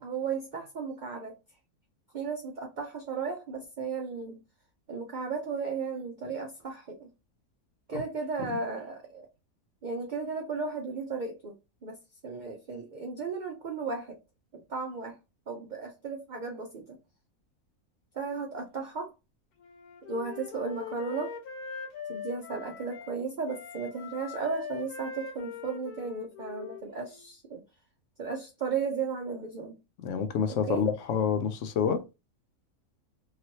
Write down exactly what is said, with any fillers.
هو يستحسن مكعبات. في ناس بتقطعها شرايح، بس هي ال- المكعبات هي هي الطريقة الصح يعني. كده كده يعني كده كده كل واحد وليه طريقته، بس في ال in general كل واحد الطعم واحد أو بيختلف في حاجات بسيطة. فهتقطعها وهتسلق المكرونة، تديها سلقة كده كويسة، بس ما تحرقهاش قوي عشان لسه هتدخل الفرن تاني، فما تبقاش تبقاش طرية زيادة عن اللزوم. يعني ممكن مثلا اوكي. اطلعها نص سوا.